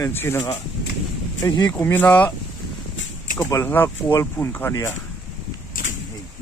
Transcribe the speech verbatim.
en chinanga hi kumina kabal na kwal phun khania